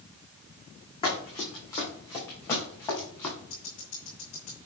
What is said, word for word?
(no speech)